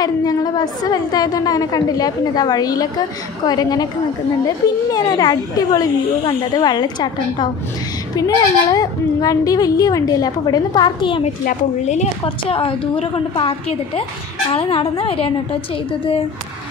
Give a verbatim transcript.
ഞങ്ങളുടെ ബസ് വലുതായതുകൊണ്ട് അങ്ങനെ കണ്ടില്ല. പിന്നെ ഇതാ വഴിയിലൊക്കെ കുരങ്ങനൊക്കെ നിൽക്കുന്നുണ്ട്. പിന്നെയാണ് ഒരു അടിപൊളി വ്യൂ കണ്ടത്, വെള്ളച്ചാട്ടം കേട്ടോ. പിന്നെ ഞങ്ങൾ വണ്ടി വലിയ വണ്ടിയല്ലേ, അപ്പോൾ ഇവിടെ ഒന്നും പാർക്ക് ചെയ്യാൻ പറ്റില്ല. അപ്പോൾ ഉള്ളിൽ കുറച്ച് ദൂരെ കൊണ്ട് പാർക്ക് ചെയ്തിട്ട് ഞങ്ങൾ നടന്ന് വരികയാണ് കേട്ടോ ചെയ്തത്.